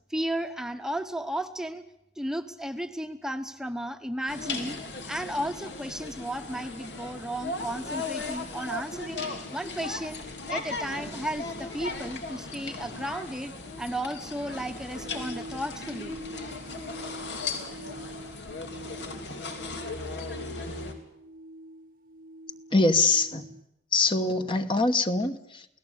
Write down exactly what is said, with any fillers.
fear, and also often to looks everything comes from our imagining and also questions what might be go wrong. Concentrating on answering one question at a time helps the people to stay uh, grounded and also like respond thoughtfully. Yes. So, and also